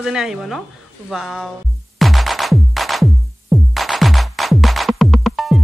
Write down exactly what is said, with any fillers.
যেনে আহিব ন। ৱাও